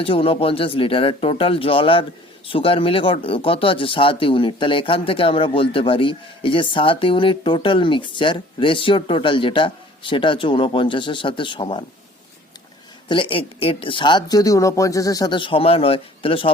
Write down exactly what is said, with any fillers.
উনপঞ্চাশ লিটার, আর টোটাল জল আর সুগার মিলে কত আছে সাত ইউনিট। তাহলে এখান থেকে আমরা বলতে পারি এই যে সাত ইউনিট টোটাল মিক্সচার রেশিওর টোটাল যেটা সেটা হচ্ছে উনপঞ্চাশের সাথে সমান। তাহলে সাত যদি উনপঞ্চাশের সাথে সমান হয় তাহলে সব